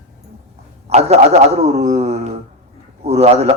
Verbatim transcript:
அது அது அதில் ஒரு ஒரு அதில்